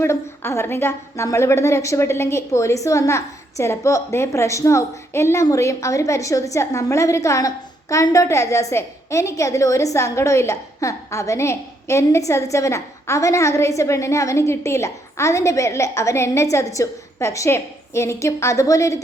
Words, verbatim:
വിടും. അവർണിക, നമ്മളിവിടുന്ന് രക്ഷപ്പെട്ടില്ലെങ്കിൽ പോലീസ് വന്നാൽ ചിലപ്പോൾ ദേ പ്രശ്നമാവും. എല്ലാ മുറിയും അവർ പരിശോധിച്ചാൽ നമ്മളവർ കാണും. കണ്ടോട്ടെ അജാസെ, എനിക്കതിൽ ഒരു സങ്കടവും ഇല്ല. അവനെ എന്നെ ചതിച്ചവനാ. അവൻ ആഗ്രഹിച്ച പെണ്ണിനെ അവന് കിട്ടിയില്ല. അതിൻ്റെ പേരിൽ അവൻ എന്നെ ചതിച്ചു. പക്ഷേ എനിക്കും അതുപോലെ ഒരു